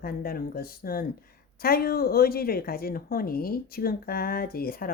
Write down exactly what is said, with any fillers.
한다는 것은 자유의지를 가진 혼이 지금까지 살아